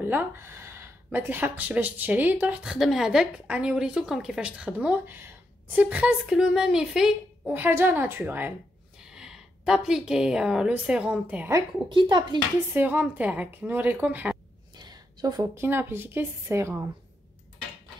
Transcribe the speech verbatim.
ولا ما تلحقش باش تشري تروح تخدم هذاك. راني وريتكم كيفاش تخدموه، سي بريسك لو ميم ايفي وحاجه ناتوريل. تابليكي لو سيروم تاعك، وكي تابليكي السيروم تاعك نوريكم حاجه. شوفوا كي نابليكي السيروم